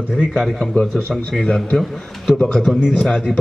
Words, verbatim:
धेरै कार्यक्रम गर्थ्यो, सँगसँगै जान्थ्यो। त्यो बखतमा निर शाहजी